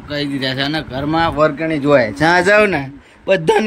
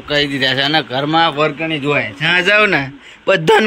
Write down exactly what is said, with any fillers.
કહી દીધા છે અને ઘરમાં વર્ગણી જોવાય જ્યાં જાવ ને બધા